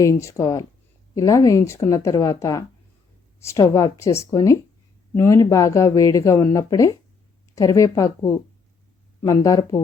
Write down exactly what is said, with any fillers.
వేయించుకోవాలి. ఇలా వేయించుకున్న తర్వాత స్టవ్ ఆఫ్ చేసుకొని నూనె బాగా వేడిగా ఉన్నప్పుడే కరివేపాకు, మందార పువ్వు